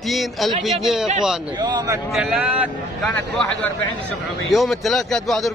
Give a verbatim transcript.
ستين ألف جنيه يا اخواننا. يوم الثلاث كانت واحد وأربعين وسبعمية. يوم الثلاث كانت واحد وأربعين